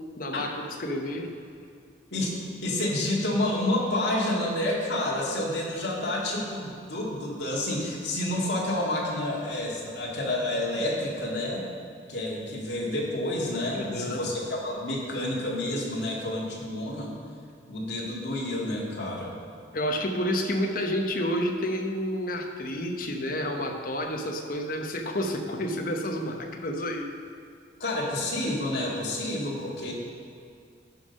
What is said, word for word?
na máquina de escrever. E, e você digita uma, uma página, né, cara? Seu dedo já tá tipo, do, do, assim, se não for aquela máquina, é, aquela elétrica, né? Que, é, que veio depois, né? Se fosse aquela mecânica mesmo, né? Aquela antigona, o dedo doía, né, cara? Eu acho que por isso que muita gente hoje tem artrite, né? Reumatóide, essas coisas devem ser consequência dessas máquinas aí. Cara, é possível, né? É possível, porque